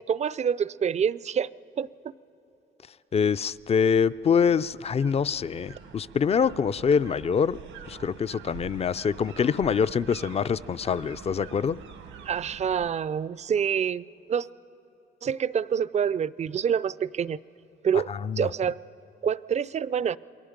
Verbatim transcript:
¿Cómo ha sido tu experiencia? Este, pues, ay, no sé. Pues primero, como soy el mayor, pues creo que eso también me hace, como que el hijo mayor siempre es el más responsable, ¿estás de acuerdo? Ajá, sí. No sé qué tanto se pueda divertir. Yo soy la más pequeña, pero, ya, o Ah, sea, cua- tres hermanas.